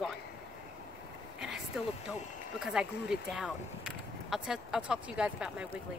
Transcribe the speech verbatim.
on. And I still look dope because I glued it down. I'll, I'll talk to you guys about my wig later.